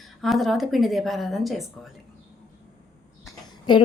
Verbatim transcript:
ఆ తర్వాత పిండి దీపారాధన చేసుకోవాలి.